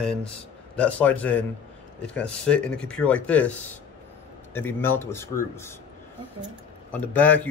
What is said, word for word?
and that slides in. It's going to sit in the computer like this and be mounted with screws. Okay. On the back, you